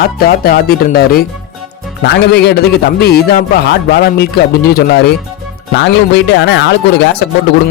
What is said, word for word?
ஆத்த ஆத்த ஆத்திட்டு இருந்தாரு. நாங்க போய் கேட்டதுக்கு தம்பி இதான்ப்பா ஹாட் பாதாம் மில்க் அப்படின்னு சொல்லி சொன்னாரு. நாங்களும் போயிட்டு ஆனா ஆளுக்கு ஒரு கிளாஸை போட்டு கொடுங்க